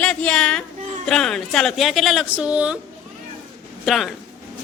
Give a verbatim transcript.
કેટલા થયા ત્રણ ચાલો ત્યાં કેટલા લખશું ત્રણ